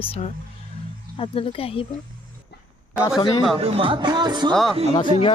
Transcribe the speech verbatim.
ওচৰ আপোনালোকে আহিব।